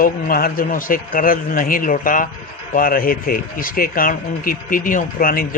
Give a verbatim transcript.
लोग महाजनों से कर्ज नहीं लौटा पा रहे थे। इसके कारण उनकी पीढ़ियों पुरानी